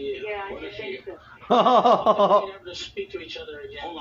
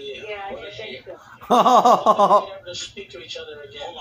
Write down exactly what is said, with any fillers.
Yeah, I think so. To speak to each other again.